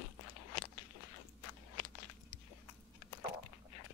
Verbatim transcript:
(no speech)